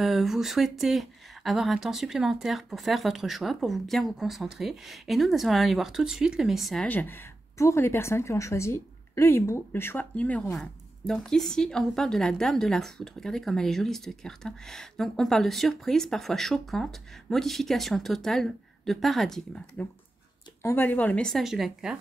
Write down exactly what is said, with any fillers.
euh, vous souhaitez avoir un temps supplémentaire pour faire votre choix, pour vous bien vous concentrer. Et nous, nous allons aller voir tout de suite le message pour les personnes qui ont choisi le hibou, le choix numéro un. Donc ici, on vous parle de la dame de la foudre. Regardez comme elle est jolie cette carte. Hein. Donc on parle de surprise, parfois choquante, modification totale de paradigme. Donc on va aller voir le message de la carte.